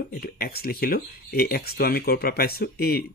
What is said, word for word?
এটো x লিখিলো এই x তো আমি কৰ পৰা পাইছো এই